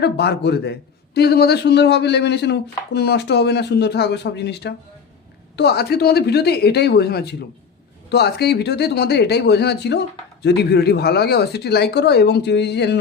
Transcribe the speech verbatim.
এটা বার করে দেয়। তো এই তোমাদের সুন্দরভাবে লেমিনেশন কোনো নষ্ট হবে না, সুন্দর থাকবে সব জিনিসটা। তো আজকে তোমাদের ভিডিওতে এটাই বোঝানো ছিল। তো আজকে এই ভিডিওতে তোমাদের এটাই বোঝানো ছিল। যদি ভিডিওটি ভালো লাগে অবশ্যই লাইক করো এবং চ্যানেল